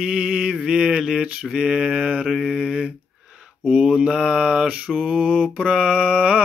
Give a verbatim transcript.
и величь веры у нашу правду.